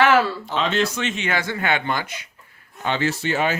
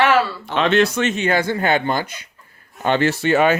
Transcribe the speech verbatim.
Um, Obviously, he hasn't had much. Obviously, I